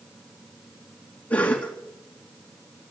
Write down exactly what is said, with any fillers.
(no speech)